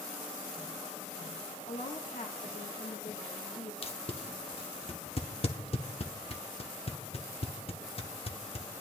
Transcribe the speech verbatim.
A long path that is individual.